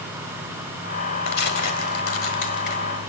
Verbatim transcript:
(no speech)